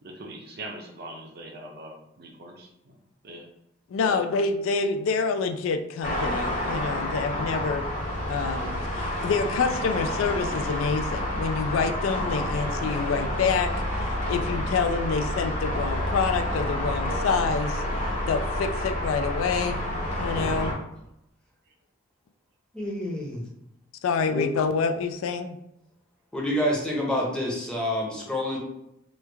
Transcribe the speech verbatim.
The community cameras, as long as they have uh, recourse. They, no, they, they, they're a legit company, you know, they've never, um, their customer service is amazing. When you write them, they answer you right back. If you tell them they sent the wrong product or the wrong size, they'll fix it right away, you know. Mm. Sorry, Rico, what were you saying? What do you guys think about this um, scrolling